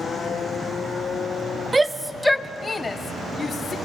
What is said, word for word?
Mister Penis, you see